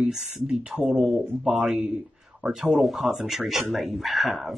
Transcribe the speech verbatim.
the total body or total concentration that you have.